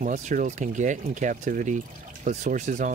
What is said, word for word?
most turtles can get in captivity, put sources on